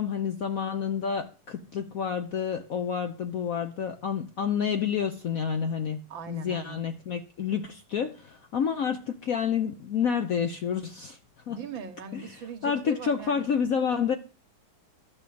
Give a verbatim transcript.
hani zamanında kıtlık vardı, o vardı, bu vardı. An- anlayabiliyorsun yani hani Aynen aynen. ziyan etmek lükstü. Ama artık yani nerede yaşıyoruz? Değil mi? Yani bir sürü yiyecekleri Artık var çok yani. farklı bir zamanda.